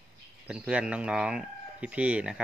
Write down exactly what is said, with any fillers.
เพื่อนๆน้องๆพี่ๆนะครับ